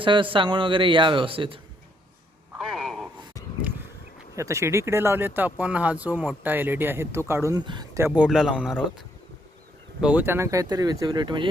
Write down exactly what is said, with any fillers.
सगळं सांगून वगैरे या व्यवस्थित. आता शिडीकडे लावले तर आपण हा जो मोठा एल ई डी आहे तो काढून त्या बोर्डला लावणार आहोत. बघू त्यांना काहीतरी विजिबिलिटी म्हणजे